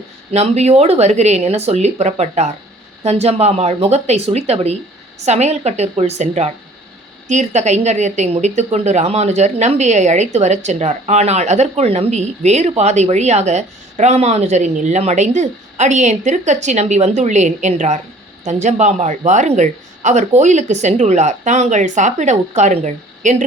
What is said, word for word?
நம்பியோடு வருகிறேன் என சொல்லி புறப்பட்டார். தஞ்சம்பாமாள் முகத்தை சுளித்தபடி சமையல் கட்டிற்குள் சென்றாள். தீர்த்த கைங்கரியத்தை முடித்துக்கொண்டு ராமானுஜர் நம்பியை அழைத்து வரச் சென்றார். ஆனால் அதற்குள் நம்பி வேறு பாதை வழியாக ராமானுஜரின் இல்லம் அடைந்து, அடியேன் திருக்கச்சி நம்பி வந்துள்ளேன் என்றார். தஞ்சம்பாமாள், வாருங்கள், அவர் கோயிலுக்கு சென்றுள்ளார், தாங்கள் சாப்பிட உட்காருங்கள் என்று